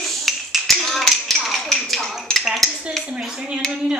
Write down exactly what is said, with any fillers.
Practice this and raise your hand when you know.